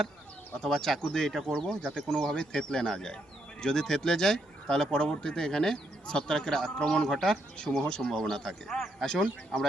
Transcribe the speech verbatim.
অথবা চাকু দিয়ে এটা করব যাতে কোনোভাবে থেতলে না যায়। যদি থেতলে যায় তাহলে পরবর্তীতে এখানে ছত্রাকের আক্রমণ ঘটার সমূহ সম্ভাবনা থাকে। আসুন আমরা